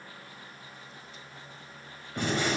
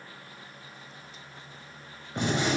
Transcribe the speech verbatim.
(no speech)